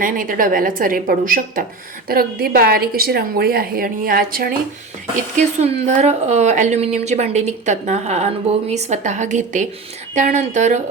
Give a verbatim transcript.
नाही तर डब्याला चरे पडू शकतात. तर अगदी बारीक अशी रांगोळी आहे आणि याच्याने इतके सुंदर ॲल्युमिनियमचे भांडे निघतात ना, हा अनुभव मी स्वतः घेते. त्यानंतर